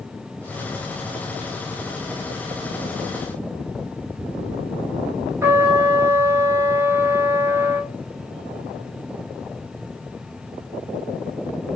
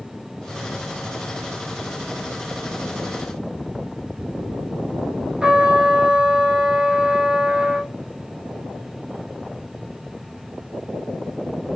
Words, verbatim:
(no speech)